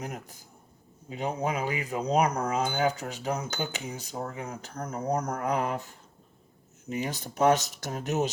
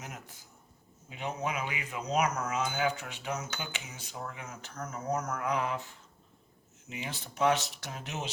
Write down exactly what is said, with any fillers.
minutes. We don't want to leave the warmer on after it's done cooking, so we're going to turn the warmer off. And the Instapot is going to do is